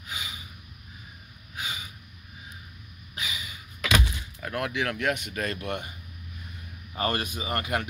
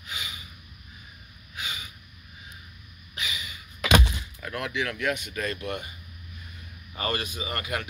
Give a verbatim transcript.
I know I did them yesterday, but I was just uh, kind of